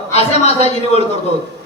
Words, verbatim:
अशा माणसाची निवड करतो.